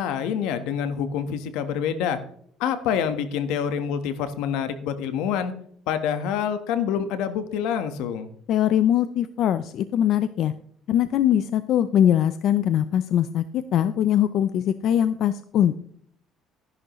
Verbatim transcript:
Lain ya dengan hukum fisika berbeda. Apa yang bikin teori multiverse menarik buat ilmuwan? Padahal kan belum ada bukti langsung. Teori multiverse itu menarik ya, karena kan bisa tuh menjelaskan kenapa semesta kita punya hukum fisika yang pas untuk